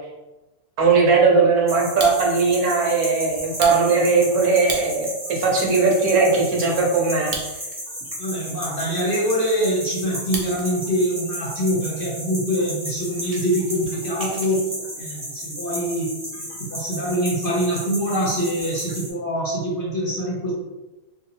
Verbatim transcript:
a un livello dove non manco la pallina e imparo le regole e faccio divertire anche chi gioca con me. Vabbè, guarda, le regole ci metti veramente un attimo perché comunque non sono niente di complicato, eh, se vuoi ti posso dare un'infarinatura se, se, ti può, se ti può interessare in questo.